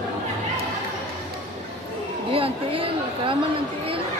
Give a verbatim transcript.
Di, ang tiil. Karaman ang tiil.